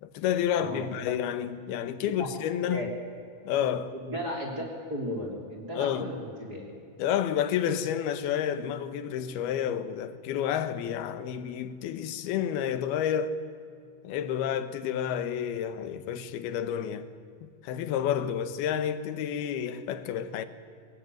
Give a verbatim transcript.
ابتدائي دي الواحد بيبقى يعني يعني كبر سنة. اه. الدلع الدلع كله بدأ الدلع كله اه. في ابتدائي. الواحد بيبقى كبر سنة شوية، دماغه كبرت شوية وتفكيره أهبي، يعني بيبتدي السنة يتغير. يحب بقى يبتدي بقى ايه، يعني يخش كده دنيا خفيفة برضه، بس يعني يبتدي ايه يحتك بالحياة.